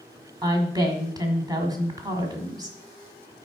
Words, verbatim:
I beg ten thousand pardons.